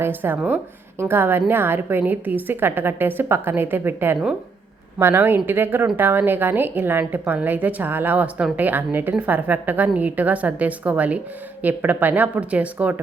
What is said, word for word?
వేసాము. ఇంకా అవన్నీ ఆరిపోయినాయి, తీసి కట్టకట్టేసి పక్కనైతే పెట్టాను. మనం ఇంటి దగ్గర ఉంటామనే కానీ ఇలాంటి పనులు అయితే చాలా వస్తుంటాయి. అన్నిటిని పర్ఫెక్ట్గా నీట్గా సర్దేసుకోవాలి. ఎప్పుడు పని అప్పుడు చేసుకోవటం.